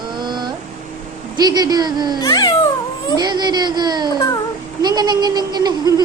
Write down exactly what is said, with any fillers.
Dugu dugu. Dugu dugu. Neng neng neng neng.